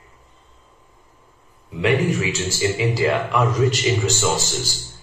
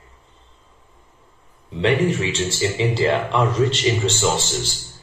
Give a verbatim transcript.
Many regions in India are rich in resources.